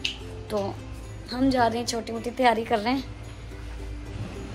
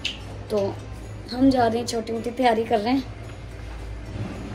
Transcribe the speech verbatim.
तो हम जा रहे हैं, छोटी मोटी तैयारी कर रहे हैं।